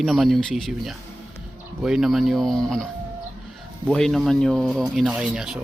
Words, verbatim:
naman yung sisiw niya, buhay naman yung ano, buhay naman yung inakay niya. So